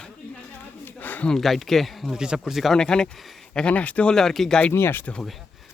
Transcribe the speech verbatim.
গাইডকে reserve করছি, কারণ এখানে এখানে আসতে হলে আর কি গাইড নিয়ে আসতে হবে।